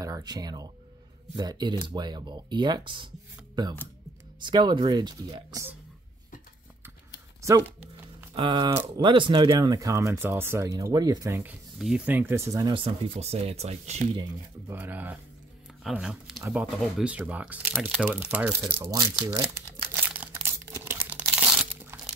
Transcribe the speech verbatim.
at our channel that it is weighable. E X, boom. Skeledridge E X. So, uh, let us know down in the comments also, you know, what do you think? Do you think this is, I know some people say it's like cheating, but uh, I don't know. I bought the whole booster box. I could throw it in the fire pit if I wanted to, right?